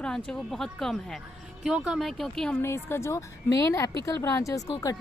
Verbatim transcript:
Branch है वो बहुत कम है। क्यों कम है? क्योंकि हमने इसका जो मेन एपिकल ब्रांच है उसको कट